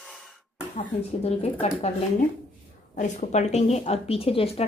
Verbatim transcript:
half inch की दूरी पे कट कर लेंगे और इसको पलटेंगे और पीछे जो एक्स्ट्रा